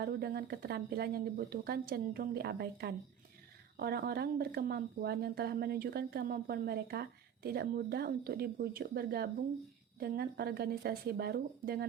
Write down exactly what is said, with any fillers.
baru dengan keterampilan yang dibutuhkan cenderung diabaikan. Orang-orang berkemampuan yang telah menunjukkan kemampuan mereka tidak mudah untuk dibujuk bergabung dengan organisasi baru dengan